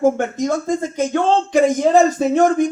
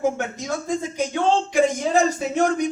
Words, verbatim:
convertido, antes de que yo creyera al Señor,